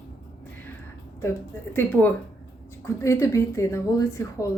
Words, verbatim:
Типу, куди тобі йти? На вулиці холодно.